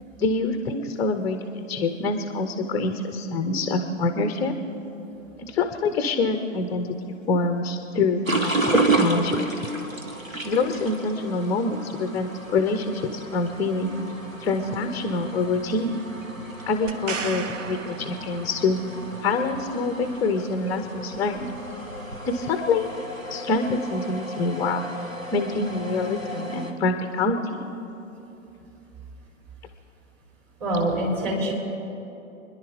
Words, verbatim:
Do you think celebrating achievements also creates a sense of partnership? It feels like a shared identity forms through collective acknowledgement. Those intentional moments prevent relationships from feeling transactional or routine. I've incorporated weekly check-ins to highlight small victories and lessons learned. It subtly strengthens intimacy while maintaining realism and practicality. Well, intention